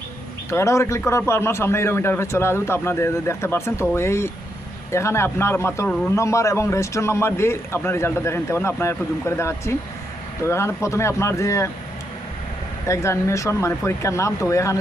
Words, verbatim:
তো এটা উপরে ক্লিক করার পর আপনার সামনে এরকম ইন্টারফেস চলে আসবে। তো আপনারা দেখতে পাচ্ছেন, তো এই এখানে আপনার মাত্র রুল নাম্বার এবং রেজিস্টার নাম্বার দিয়ে আপনার রেজাল্টটা দেখে নিতে পারেন। আপনার একটু জুম করে দেখাচ্ছি। তো এখানে প্রথমে আপনার যে এক্সামিনেশন মানে পরীক্ষার নাম, তো এখানে